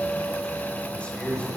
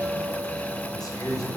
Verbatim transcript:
It's years ago.